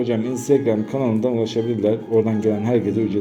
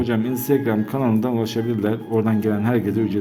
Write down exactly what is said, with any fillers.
Hocam Instagram kanalından ulaşabilirler. Oradan gelen herkese ücret